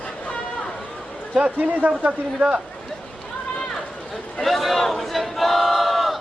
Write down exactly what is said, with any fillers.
자, 팀 인사 부탁드립니다. 안녕하세요, 오지입니다.